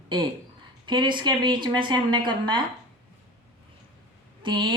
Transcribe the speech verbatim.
एक। फिर इसके बीच में से हमने करना है तीन